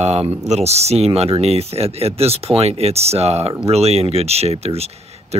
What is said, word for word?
um, little seam underneath. At, at this point, it's uh, really in good shape. There's